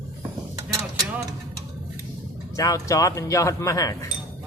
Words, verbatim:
เจ้าจอร์จเจ้าจอร์จมันยอดมาก